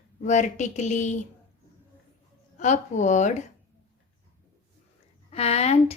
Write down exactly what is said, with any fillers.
vertically upward and